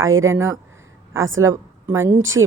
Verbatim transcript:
iron అసలు మంచి